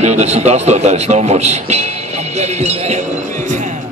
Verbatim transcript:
divdesmit astotais numurs.